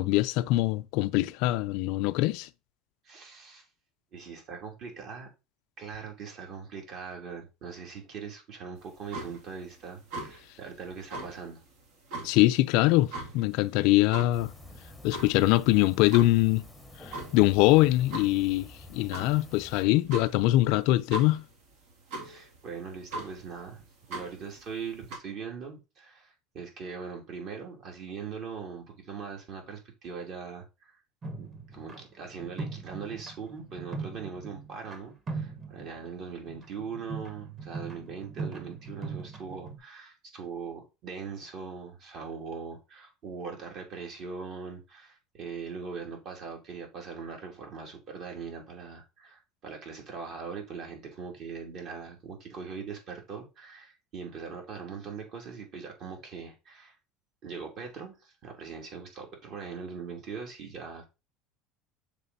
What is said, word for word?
Colombia está como complicada, ¿no, no crees? Y si está complicada, claro que está complicada, weón. No sé si quieres escuchar un poco mi punto de vista de verdad lo que está pasando. Sí, sí, claro. Me encantaría escuchar una opinión pues de un, de un joven y, y nada, pues ahí debatamos un rato el tema. Bueno, listo, pues nada. Yo ahorita estoy, lo que estoy viendo es que, bueno, primero, así viéndolo un poquito más, una perspectiva ya, como qui- haciéndole, quitándole zoom, pues nosotros venimos de un paro, ¿no? Por allá en el dos mil veintiuno, o sea, dos mil veinte, dos mil veintiuno, eso estuvo, estuvo denso, o sea, hubo, hubo harta represión, eh, el gobierno pasado quería pasar una reforma súper dañina para la, para la clase trabajadora y pues la gente como que de la, como que cogió y despertó y empezaron a pasar un montón de cosas y pues ya como que llegó Petro, la presidencia de Gustavo Petro por ahí en el dos mil veintidós y ya